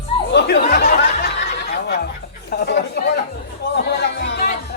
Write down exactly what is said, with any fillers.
Tawa. Tawa. Tawa lang.